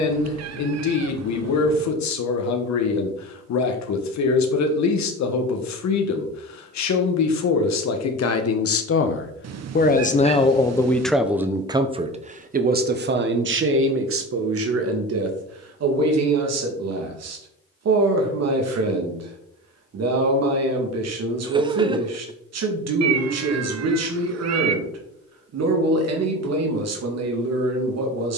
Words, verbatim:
And indeed, we were footsore, hungry, and racked with fears, but at least the hope of freedom shone before us like a guiding star. Whereas now, although we traveled in comfort, it was to find shame, exposure, and death awaiting us at last. For, my friend, now my ambitions were finished, to doom she has richly earned, nor will any blame us when they learn what was